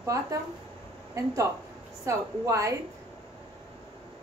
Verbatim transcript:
bottom and top. So wide